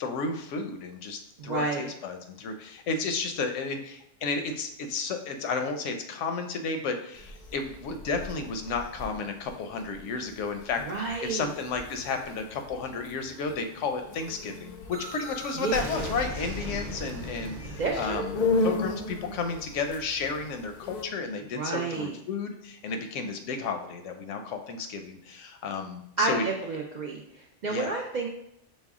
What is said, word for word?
through food and just through our Right. taste buds and through it's it's just a it, and it, it's it's so- it's I won't say it's common today, but it w- definitely was not common a couple hundred years ago. In fact, if Right. something like this happened a couple hundred years ago, they'd call it Thanksgiving, which pretty much was what that was, Yeah. right? Indians and and That's um, true. pilgrims, people coming together, sharing in their culture, and they did so through Right. food, and it became this big holiday that we now call Thanksgiving. Um, so I it, definitely agree. Now, when yeah, I think